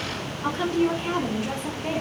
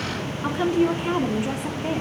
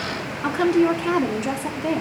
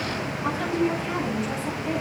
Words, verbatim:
I'll come to your cabin and dress up there.